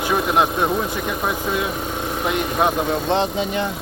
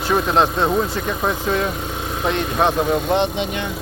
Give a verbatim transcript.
Чути наш двигунчик, як працює, стоїть газове обладнання.